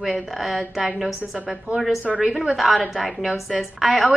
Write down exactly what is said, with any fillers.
with a diagnosis of bipolar disorder, even without a diagnosis. I always